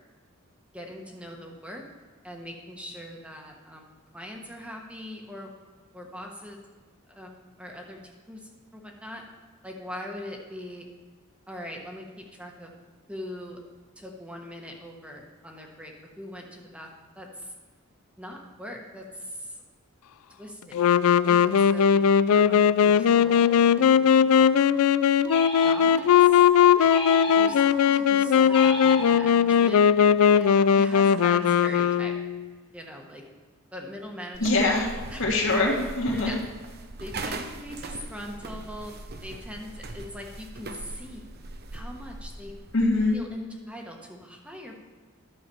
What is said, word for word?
getting to know the work and making sure that um, clients are happy or or bosses uh, or other teams or whatnot. Like, why would it be, all right, let me keep track of who took one minute over on their break or who went to the bathroom? That's not work. That's twisted. You know, like, but middle management. Yeah, for sure. Yeah, they tend to be disgruntled. They tend to, it's like you can see how much they mm-hmm. feel entitled to a higher